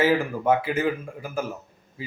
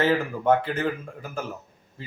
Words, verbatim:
ഇടുന്നുണ്ടോ? ബാക്കി ഇടണ്ടല്ലോ.